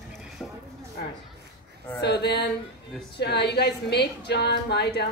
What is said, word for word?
All right. All right. So then, uh, you guys make John lie down.